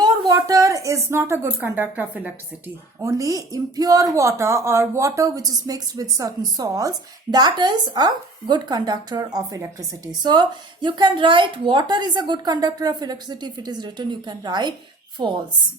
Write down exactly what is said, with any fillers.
Pure water is not a good conductor of electricity. Only impure water or water which is mixed with certain salts, that is a good conductor of electricity. So you can write water is a good conductor of electricity. If it is written, you can write false.